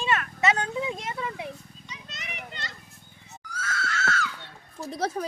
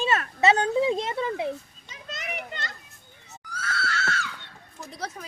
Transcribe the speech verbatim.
దాని ఉంటుంది గీతలు ఉంటాయి ఫుడ్ కోసం